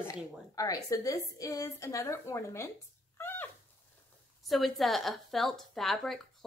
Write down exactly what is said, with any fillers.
new one. All right, so this is another ornament. Ah! So it's a, a felt fabric